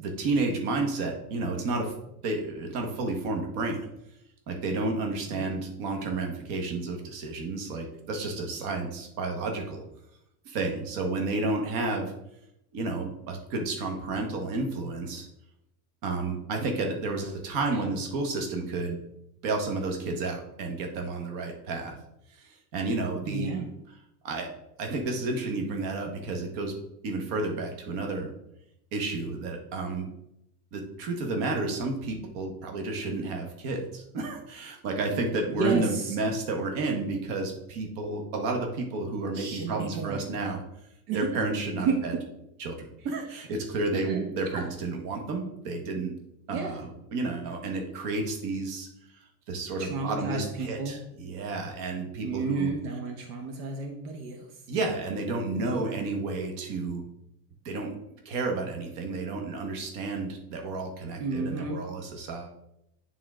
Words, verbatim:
the teenage mindset, you know, it's not a they, it's not a fully formed brain. Like they don't understand long-term ramifications of decisions. Like that's just a science biological thing. So when they don't have, you know, a good strong parental influence, um, I think at, there was a time when the school system could bail some of those kids out and get them on the right path. And you know, the yeah. I I think this is interesting you bring that up because it goes even further back to another issue that um, the truth of the matter is some people probably just shouldn't have kids. Like I think that we're yes. in the mess that we're in because people, a lot of the people who are making problems for us now, their parents should not have had children. It's clear they their parents didn't want them. They didn't, uh, yeah. you know, and it creates these this sort of bottomless pit. Yeah, and people mm, who don't want to traumatize everybody else. Yeah, and they don't know any way to. They don't care about anything. They don't understand that we're all connected mm-hmm. and that we're all a society.